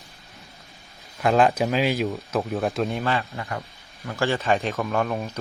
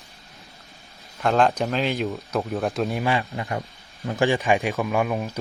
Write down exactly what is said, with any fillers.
ภาระจะไม่ได้อยู่ตกอยู่กับตัวนี้มากนะครับมันก็จะถ่ายเทความร้อนลง